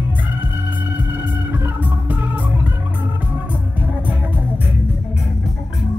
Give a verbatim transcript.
(no speech)